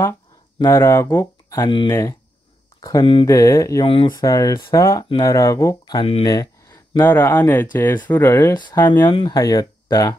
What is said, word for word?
나라국 안내, 큰대 용살사 나라국 안내, 나라 안에 제수를 사면하였다.